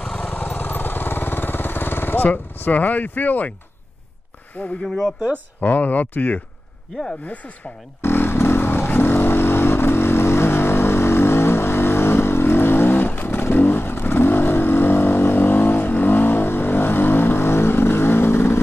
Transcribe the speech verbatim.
So, so how are you feeling? Well, are we going to go up this? Oh, up to you. Yeah, and this is fine.